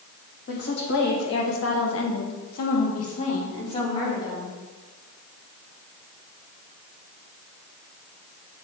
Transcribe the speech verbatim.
With such blades, ere this battle is ended, some one will be slain, and so martyrdom.